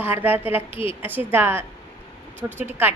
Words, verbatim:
धारदार त्याला के असे दा छोटी छोटी काटे